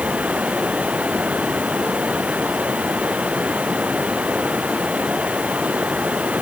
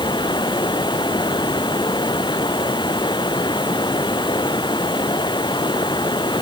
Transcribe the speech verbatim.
(no speech)